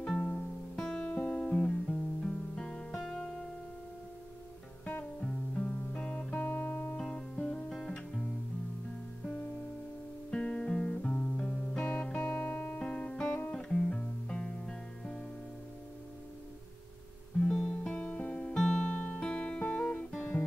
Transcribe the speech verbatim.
(no speech)